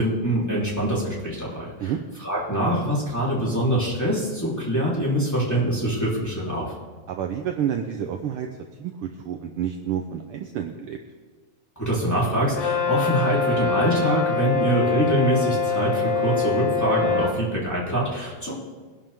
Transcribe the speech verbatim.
Ein entspanntes Gespräch dabei. Mhm. Fragt nach, was gerade besonders stresst, so klärt ihr Missverständnisse Schritt für Schritt auf. Aber wie wird denn dann diese Offenheit zur Teamkultur und nicht nur von Einzelnen gelebt? Gut, dass du nachfragst. Offenheit wird im Alltag, wenn ihr regelmäßig Zeit für kurze Rückfragen oder auch Feedback einplant, zum